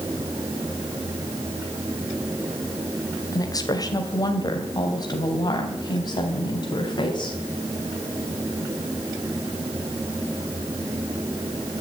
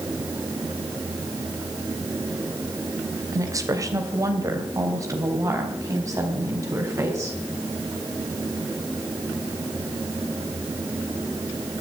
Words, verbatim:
An expression of wonder, almost of alarm, came suddenly into her face.